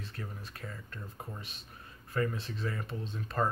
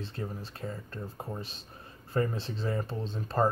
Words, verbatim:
he's given his character. Of course, famous examples in part